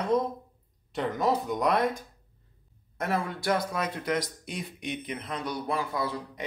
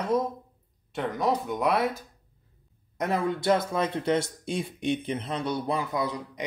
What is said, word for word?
will turn off the light, and I will just like to test if it can handle one thousand